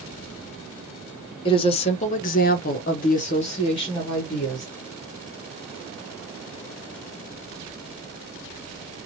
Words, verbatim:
It is a simple example of the association of ideas.